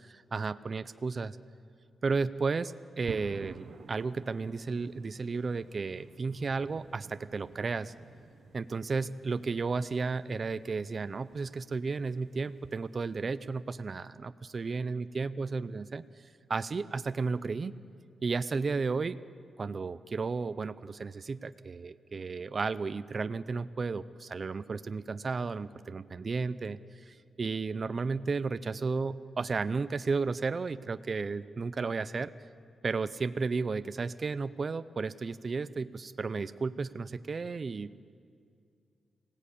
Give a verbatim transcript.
Ajá, ponía excusas. Pero después, eh, algo que también dice el dice el libro de que finge algo hasta que te lo creas. Entonces, lo que yo hacía era de que decía: "No, pues es que estoy bien, es mi tiempo, tengo todo el derecho, no pasa nada. No, pues estoy bien, es mi tiempo, eso es sé". Así hasta que me lo creí. Y hasta el día de hoy, cuando quiero, bueno, cuando se necesita que que algo y realmente no puedo, pues a lo mejor estoy muy cansado, a lo mejor tengo un pendiente, y normalmente lo rechazo, o sea, nunca he sido grosero y creo que nunca lo voy a hacer, pero siempre digo de que: "¿Sabes qué? No puedo por esto y esto y esto, y pues espero me disculpes, que no sé qué", y